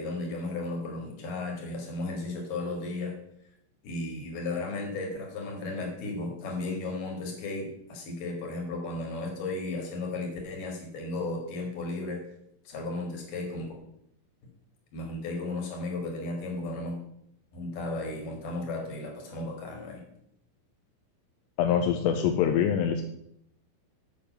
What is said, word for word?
donde yo me reúno con los muchachos y hacemos ejercicio todos los días. Y verdaderamente trato de mantenerme activo. También yo monto skate, así que por ejemplo cuando no estoy haciendo calistenia, si tengo tiempo libre, salgo a montar skate. Como me junté con unos amigos que tenían tiempo que no nos juntaba y montamos un rato y la pasamos bacano ahí. Ah, no, eso está súper bien. El...